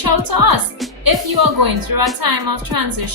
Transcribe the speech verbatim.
Reach out to us if you are going through a time of transition